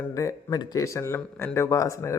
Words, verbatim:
എൻ്റെ മെഡിറ്റേഷനിലും എൻ്റെ ഉപാസനകളിലും